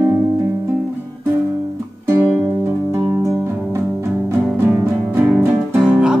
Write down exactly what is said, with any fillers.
I